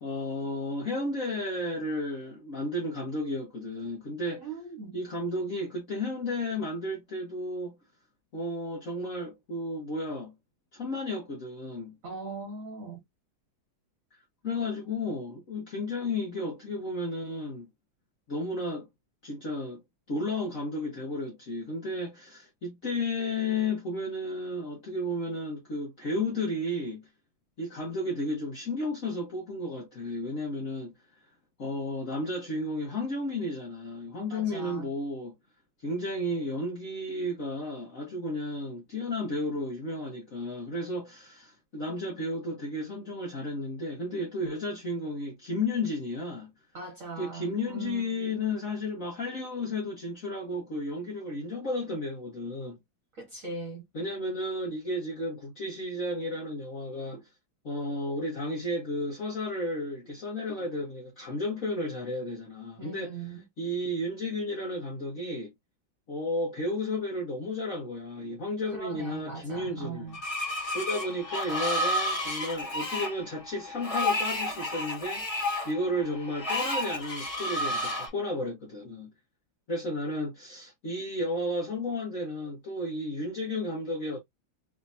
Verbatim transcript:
어, 해운대를 만드는 감독이었거든. 근데 음, 이 감독이 그때 해운대 만들 때도, 어, 정말, 그, 뭐야, 천만이었거든. 어, 그래가지고 굉장히 이게 어떻게 보면은 너무나 진짜 놀라운 감독이 돼버렸지. 근데 이때 보면은 어떻게 보면은 그 배우들이 이 감독이 되게 좀 신경 써서 뽑은 것 같아. 왜냐면은 어 남자 주인공이 황정민이잖아. 황정민은 맞아. 뭐 굉장히 연기가 아주 그냥 뛰어난 배우로 유명하니까. 그래서 남자 배우도 되게 선정을 잘했는데, 근데 또 여자 주인공이 김윤진이야. 이게 맞아. 음, 김윤진은 사실 막 할리우드에도 진출하고 그 연기력을 인정받았던 배우거든. 그치. 왜냐면은 이게 지금 국제시장이라는 영화가 어 우리 당시에 그 서사를 이렇게 써내려가야 되다 보니까 감정 표현을 잘해야 되잖아. 근데 음, 이 윤지균이라는 감독이 어 배우 섭외를 너무 잘한 거야. 이 그러네. 황정민이나 맞아. 김윤진을. 어, 그러다 보니까 영화가 정말 어떻게 보면 자칫 삼 파로 빠질 수 있었는데 이거를 정말 뻔하지 않은 스토리를 이렇게 바꿔놔 버렸거든. 그래서 나는 이 영화가 성공한 데는 또 이 윤재균 감독의